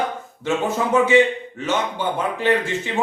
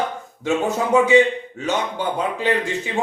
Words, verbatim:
দ্রব্য সম্পর্কে লক বা বার্কলের দৃষ্টিভঙ্গি